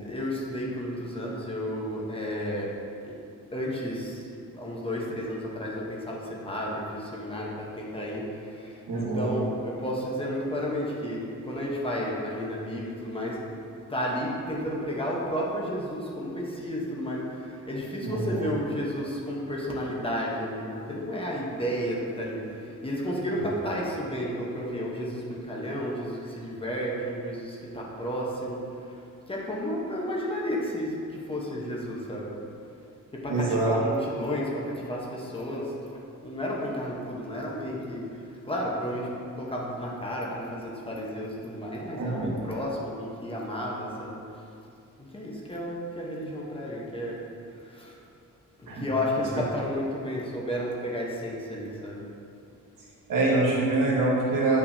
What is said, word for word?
Eu estudei por muitos anos, eu, é, antes, há uns dois, três anos atrás, eu pensava em ser padre, fiz seminário para tentar ir. Uhum. Então, eu posso dizer muito claramente que quando a gente vai ali na Bíblia e tudo mais, tá ali tentando pegar o próprio Jesus como Messias e tudo mais. É difícil você ver o Jesus como personalidade, porque não é a ideia do que tá ali. E eles conseguiram captar isso bem, pelo que eu vi, é um Jesus brincalhão, um Jesus que se diverte, um Jesus que está próximo, que é como eu imaginaria que, se, que fosse Jesus, sabe? E para cativar multidões, para cativar as pessoas, não era bem carrancudo, não era bem que, claro, provavelmente colocava na cara, como fazer os fariseus e tudo mais, mas era bem próximo, bem que amava, sabe? E que é isso que é, que é a religião para ele, que é, que eu acho que eles captaram muito bem, souberam pegar a essência ali, sabe? É, eu achei bem legal porque